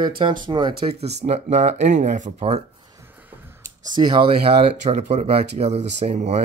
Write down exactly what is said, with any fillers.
Pay attention when I take this not any knife apart. See how they had it, try to put it back together the same way.